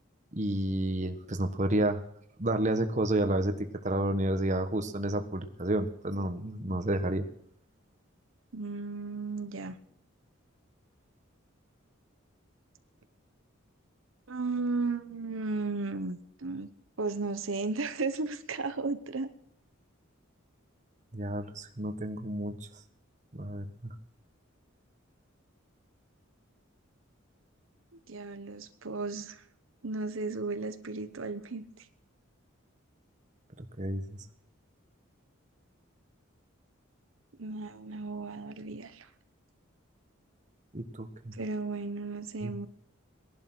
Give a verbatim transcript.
y pues no podría darle a ese coso y a la vez etiquetar a la universidad justo en esa publicación, pues no, no se dejaría. Mm, ya. Mm, pues no sé, entonces busca otra. Ya, los no tengo muchos. A ver, Diablos, pues no se sube la espiritualmente. ¿pero qué dices? No, una bobada, olvídalo. ¿Y tú qué? Pero bueno, no sé.